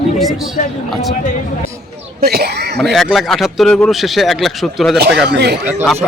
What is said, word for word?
আচ্ছা, মানে এক লাখ আটাত্তরের গরু শেষে এক লাখ সত্তর হাজার টাকা আপনি